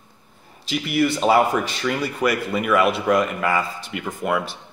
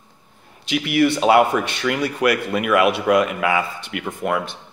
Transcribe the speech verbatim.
G P Us allow for extremely quick linear algebra and math to be performed